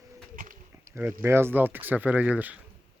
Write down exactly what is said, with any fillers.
Evet, beyaz da artık sefere gelir.